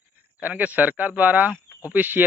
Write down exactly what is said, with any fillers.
કારણ કે સરકાર દ્વારા ઓફિશિયલ